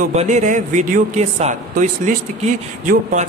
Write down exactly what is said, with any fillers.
तो बने रहे वीडियो के साथ। तो इस लिस्ट की जो पाँच